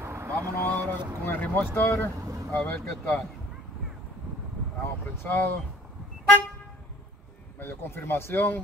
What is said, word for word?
Vámonos ahora con el remote starter a ver qué tal. Estamos prensados. Medio confirmación